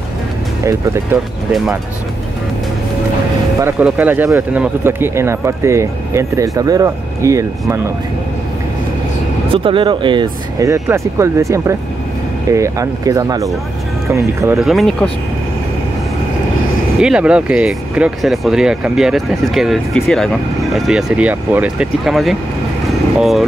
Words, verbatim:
el protector de manos. Para colocar la llave lo tenemos justo aquí en la parte entre el tablero y el manual. Su tablero es, es el clásico, el de siempre, eh, que es análogo, con indicadores lumínicos. Y la verdad que creo que se le podría cambiar este, si es que quisieras, ¿no? Esto ya sería por estética más bien, o